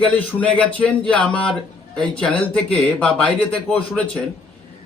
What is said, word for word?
গেলে শুনে গেছেন যে আমার এই চ্যানেল থেকে বা বাইরে থেকেও শুনেছেন